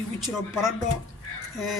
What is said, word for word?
ku jiro baradho